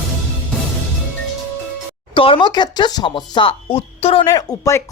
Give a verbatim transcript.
কর্মক্ষেত্রে সমস্যা, উত্তরণের উপায়